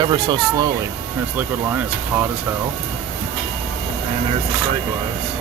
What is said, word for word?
Ever so slowly. There's Liquid Line, it's hot as hell. And there's the sight glass.